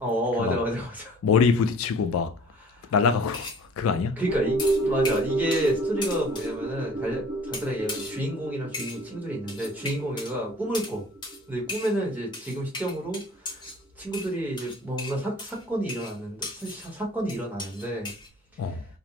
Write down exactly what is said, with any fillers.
어 그 맞아 막 맞아 맞아. 머리 부딪히고 막 날아가고 그거 아니야? 그러니까 이 맞아 이게 스토리가 뭐냐면은 달- 간단하게 얘기하면 주인공이랑 주인공 친구들이 있는데 주인공이가 꿈을 꿔. 근데 꿈에는 이제 지금 시점으로 친구들이 이제 뭔가 사, 사건이 일어났는데 사, 사건이 일어나는데 어.